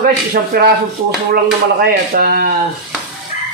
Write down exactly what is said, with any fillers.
Guys, isang pirasong puso lang na malaki at uh,